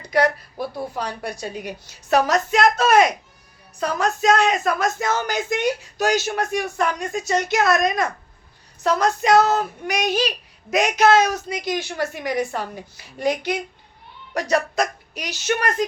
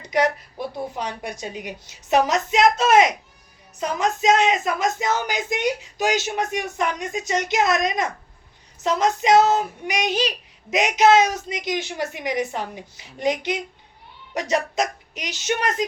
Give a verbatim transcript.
कर वो तूफान पर चली गई। समस्या तो है, समस्या है, समस्याओं में से ही तो यीशु मसीह उस सामने से चल के आ रहे हैं ना, समस्याओं में ही देखा है उसने कि यीशु मसीह मेरे सामने। लेकिन जब तक यीशु मसीह